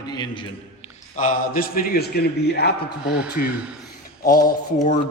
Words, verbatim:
engine. Uh, this video is going to be applicable to all Ford